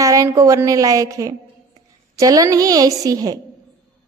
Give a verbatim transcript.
नारायण को वरने लायक है। चलन ही ऐसी है।